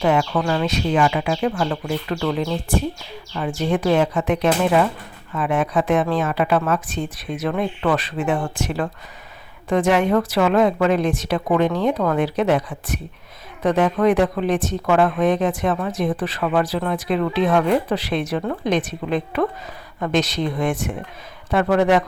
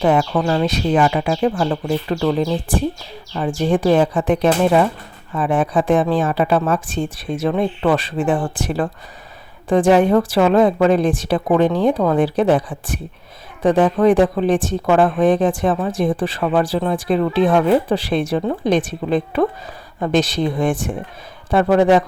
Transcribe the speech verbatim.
তো এখন আমি সেই আটাটাকে ভালো করে একটু ডলে নিচ্ছি। আর যেহেতু এক হাতে ক্যামেরা আর এক হাতে আমি আটাটা মাখছি, সেই জন্য একটু অসুবিধা হচ্ছিল। তো যাই হোক, চলো একবারে লেচিটা করে নিয়ে তোমাদেরকে দেখাচ্ছি। তো দেখো, এই দেখো লেচি করা হয়ে গেছে আমার। যেহেতু সবার জন্য আজকে রুটি হবে, তো সেই জন্য লেচিগুলো একটু বেশি হয়েছে। তারপরে দেখো